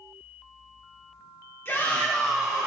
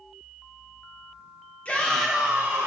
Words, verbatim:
Got him!